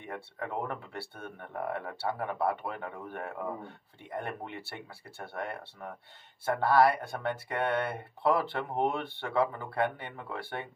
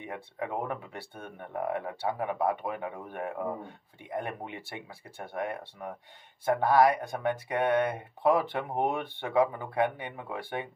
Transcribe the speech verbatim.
at, at underbevidstheden eller, eller tankerne bare drøner derudad, og mm. fordi alle mulige ting, man skal tage sig af og sådan noget. Så nej, altså man skal prøve at tømme hovedet så godt man nu kan, inden man går i seng.